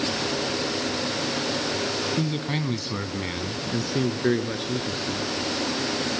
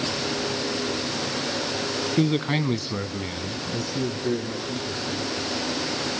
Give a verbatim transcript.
He's a kindly sort of man. And seems very much interested.